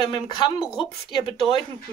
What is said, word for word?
Mit dem Kamm rupft ihr bedeutend